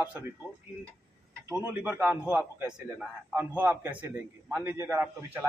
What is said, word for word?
आप सभी को कि दोनों लीवर का अनुभव आपको कैसे लेना है, अनुभव आप कैसे लेंगे। मान लीजिए अगर आप कभी चला